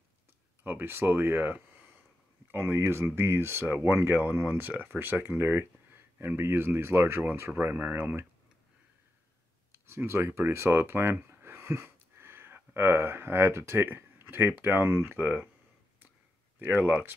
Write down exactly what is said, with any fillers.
I'll be slowly uh, only using these uh, one gallon ones for secondary, and be using these larger ones for primary only. Seems like a pretty solid plan. uh, I had to ta tape down the, the airlocks